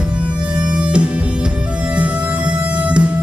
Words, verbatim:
(no speech)